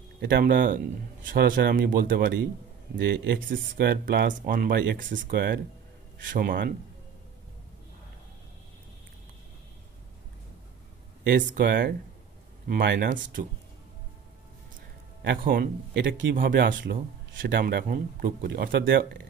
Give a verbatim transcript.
এটা আমরা সরাসরি আমি বলতে পারি যে x square plus one by x square সমান এ স্কোয়ার মাইনাস টু। এখন এটা কিভাবে আসলো সেটা আমরা এখন প্রুভ করি, অর্থাৎ